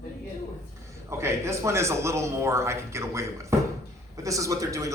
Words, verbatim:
Okay, this one is a little more I could get away with. But this is what they're doing